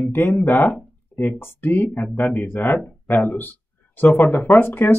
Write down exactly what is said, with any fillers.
maintain the X D at the desired values. So for the first case,